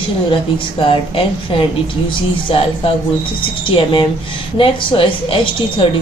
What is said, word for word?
graphics card, and friend it uses the AlphaGo three sixty millimeter Nexus S T thirty